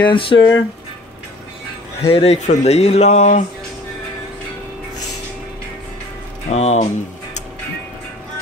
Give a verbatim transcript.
Cancer, headache from the in-law, um,